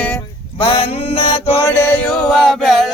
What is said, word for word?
ಬಣ್ಣ ತೊಡೆಯುವ ಬೆಳ